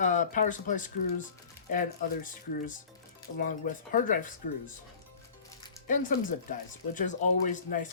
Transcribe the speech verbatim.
uh, power supply screws and other screws, along with hard drive screws and some zip ties, which is always nice